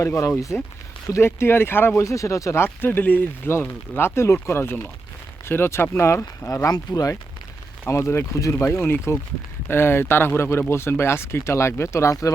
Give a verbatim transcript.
গাড়ি করা হয়েছে, শুধু একটি গাড়ি খারাপ হয়েছে, সেটা হচ্ছে রাত্রে ডেলি রাতে লোড করার জন্য। সেটা হচ্ছে আপনার রামপুরায় আমাদের এক হুজুর ভাই, উনি খুব তাড়াহুড়া করে বলছেন ভাই আজকে একটা লাগবে, তো রাত্রে